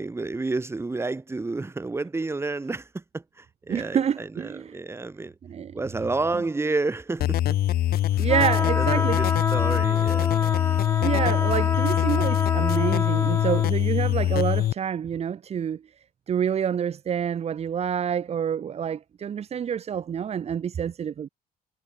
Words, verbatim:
we, we used to we like to. When did you learn? Yeah, I know. Yeah, I mean, it was a long year. Yeah, That's a good exactly. story. Yeah. Yeah, like Duolingo is amazing. And so so you have like a lot of time, you know, to to really understand what you like, or like to understand yourself, no, and, and be sensitive.